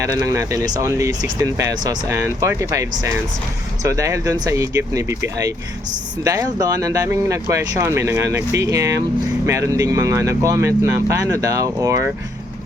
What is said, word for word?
Meron lang natin is only sixteen pesos and forty-five cents. So dahil doon sa e-gift ni B P I, dahil doon ang daming nag-question, may nga nag-P M, meron ding mga nag-comment na paano daw or